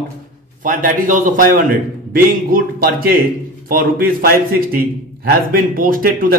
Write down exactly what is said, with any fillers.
that is also five hundred. Being good purchased for rupees five sixty has been posted to the